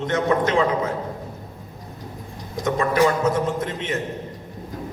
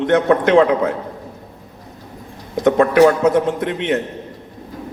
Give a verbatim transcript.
उद्या पट्टे वाटप आहे. आता पट्टे वाटपाचा मंत्री मी आहे.